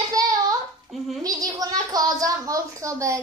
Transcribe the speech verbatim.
Però mm-hmm. vi dico una cosa molto bella.